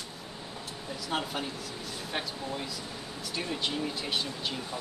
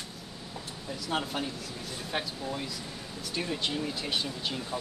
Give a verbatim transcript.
but it's not a funny disease. It affects boys. It's due to a gene mutation of a gene called